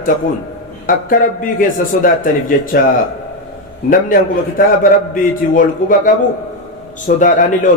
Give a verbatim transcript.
تقول أكربي كيس صداتني بجتشا نمني أنكم كتاب ربي تولقوا بقبو صداتني لون